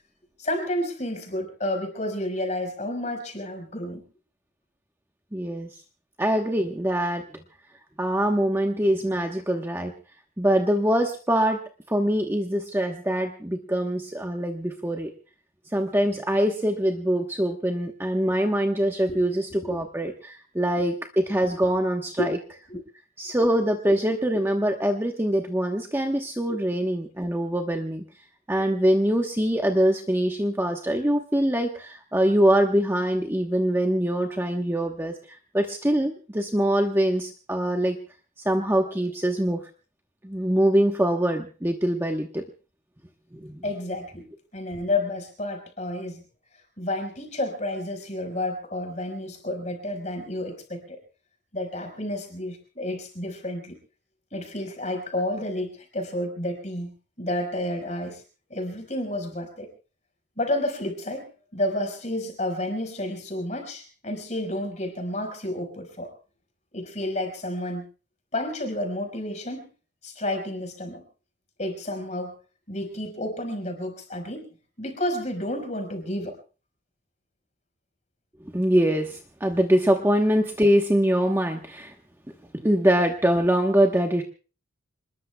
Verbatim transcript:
Sometimes feels good uh, because you realize how much you have grown. Yes, I agree that our moment is magical, right? But the worst part for me is the stress that becomes uh, like before it. Sometimes I sit with books open and my mind just refuses to cooperate, like it has gone on strike. So the pressure to remember everything at once can be so draining and overwhelming. And when you see others finishing faster, you feel like uh, you are behind even when you're trying your best. But still, the small wins uh, like somehow keeps us move, moving forward little by little. Exactly. And another best part uh, is when teacher prizes your work or when you score better than you expected. That happiness gi- it's differently. It feels like all the late night effort, the tea, the tired eyes, everything was worth it. But on the flip side, the worst is uh, when you study so much and still don't get the marks you hoped for. It feels like someone punched your motivation straight in the stomach. It somehow we keep opening the books again because we don't want to give up. Yes, uh, the disappointment stays in your mind that uh, longer that it